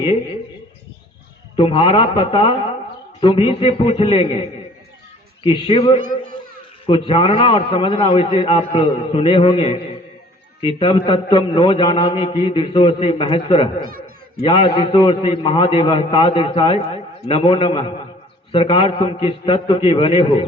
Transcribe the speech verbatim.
तुम्हारा पता तुम्ही से पूछ लेंगे कि शिव को जानना और समझना, वैसे आप सुने होंगे कि तब तत्वम नो जानामि की दिशो से महेश्वर या दिशो से महादेव तादृशाय नमो नमः। सरकार तुम किस तत्व के बने हो?